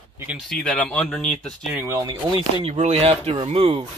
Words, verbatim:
you can see that I'm underneath the steering wheel, and the only thing you really have to remove